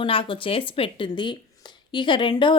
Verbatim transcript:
నాకు చేసి పెట్టింది. ఇక రెండవ